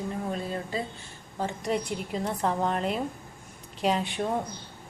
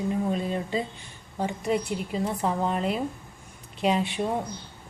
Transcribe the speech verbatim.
ഇതിന് മുകളിലോട്ട് വറുത്ത് വെച്ചിരിക്കുന്ന സവാളയും കാഷ്യൂവും